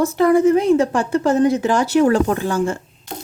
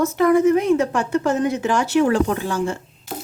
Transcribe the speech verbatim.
Roast ஆனதுமே இந்த பத்து பதினஞ்சு திராட்சையை உள்ளே போட்டுடலாங்க.